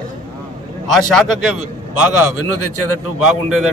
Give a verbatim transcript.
ఆ శాఖకే బాగా వెన్ను తెచ్చేటట్టు బాగుండేటట్టు